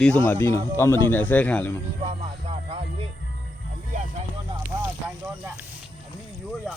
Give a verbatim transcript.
ဒီဆိုမှဒီနော်သွားမဒီနဲ့အစဲခံရလိမ့်မယ်ဒီပါမှာသာထား၍အမိရဆိုင်တော့နာဖာဆိုင်တော့နဲ့အမိရိုးရ